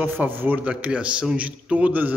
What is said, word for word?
a favor da criação de todas